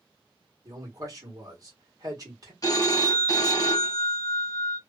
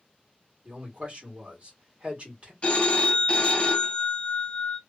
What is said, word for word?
The only question was, had she... T-